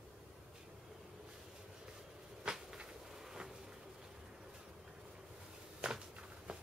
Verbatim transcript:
(no speech)